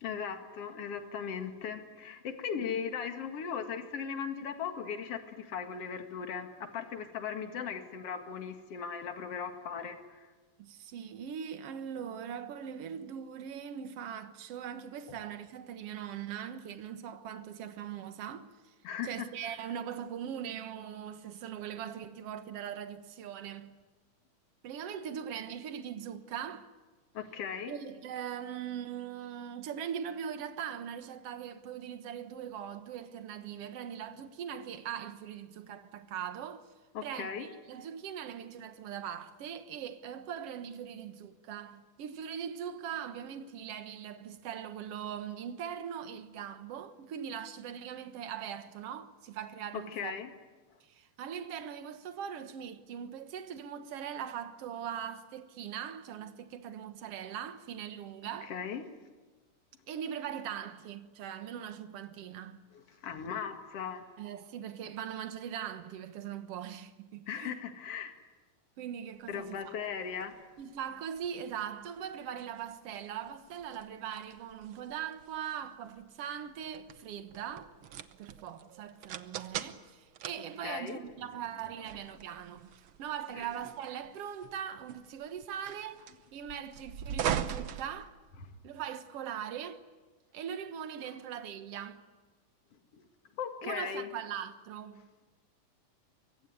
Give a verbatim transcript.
Esatto, esattamente. E quindi dai, sono curiosa, visto che le mangi da poco, che ricette ti fai con le verdure? A parte questa parmigiana che sembra buonissima e la proverò a fare. Sì, allora con le verdure mi faccio, anche questa è una ricetta di mia nonna, che non so quanto sia famosa, cioè se è una cosa comune o se sono quelle cose che ti porti dalla tradizione. Praticamente tu prendi i fiori di zucca Ok? e ehm, cioè prendi proprio, in realtà è una ricetta che puoi utilizzare due, co- due alternative. Prendi la zucchina che ha il fiore di zucca attaccato, Ok? prendi la zucchina e la metti un attimo da parte e eh, poi prendi i fiori di zucca. Il fiore di zucca ovviamente gli levi il pistello, quello interno e il gambo, quindi lasci praticamente aperto, no? Si fa creare un Ok? foro. All'interno di questo forno ci metti un pezzetto di mozzarella fatto a stecchina, cioè una stecchetta di mozzarella fina e Ok? lunga, e ne prepari tanti, cioè almeno una cinquantina. Ammazza! Eh, sì, perché vanno mangiati tanti, perché sono buoni. Quindi che cosa si Roba fa? seria? Si fa così, esatto, poi prepari la pastella. La pastella la prepari con un po' d'acqua, acqua frizzante, fredda, per forza, perché se no non viene, e, e Ok? poi aggiungi la farina piano piano. Una volta che la pastella è pronta, un pizzico di sale, immergi il fiore di zucca, lo fai scolare e lo riponi dentro la teglia, Ok? uno a fianco all'altro.